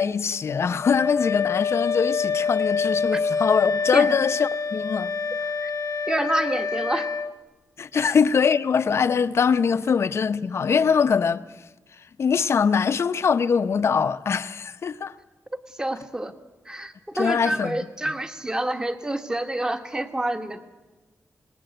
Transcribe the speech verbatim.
在一起，然后他们几个男生就一起跳那个《Zhishu Flower》，我真的笑晕了。有点辣眼睛了。可以这么说，哎，但是当时那个氛围真的挺好，因为他们可能，你想男生跳这个舞蹈，哎，笑死了。他们专门专门学了，还是就学这个开花的那个